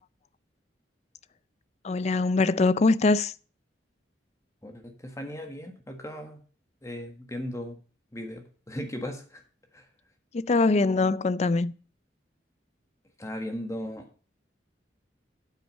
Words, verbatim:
Hola Humberto, ¿cómo estás? Hola, Estefanía, bien, acá eh, viendo video. ¿Qué pasa? ¿Qué estabas viendo? Contame. Estaba viendo